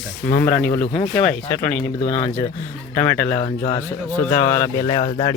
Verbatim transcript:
મમરાની ઓલું શું કહેવાય ચટણી ને બધું બનાવવાનું છે, ટમેટા લેવાનું. જો આ સુધારવાળા બે લાવ્યા છે દાળી.